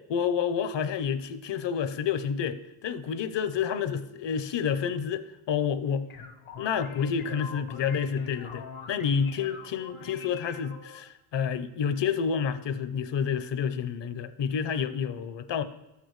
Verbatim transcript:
我我我好像也听听说过十六型，对，这个估计只只是他们是呃系的分支哦，我我那估计可能是比较类似，对对对。那你听听听说他是呃有接触过吗？就是你说这个十六型那个，你觉得他有有道